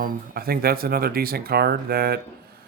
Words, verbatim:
Um, I think that's another decent card that